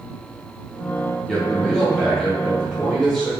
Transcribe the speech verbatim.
Yet the male packet of the twentieth century